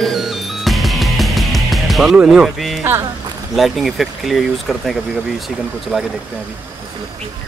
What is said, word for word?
चालू है नहीं हो? हाँ। लाइटिंग इफेक्ट के लिए यूज करते हैं कभी कभी, इसी गन को चला के देखते हैं अभी।